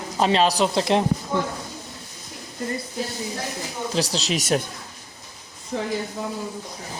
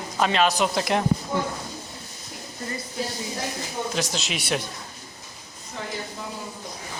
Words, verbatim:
А м'ясо таке? триста шістдесят. триста шістдесят. Що, я з вами вручу?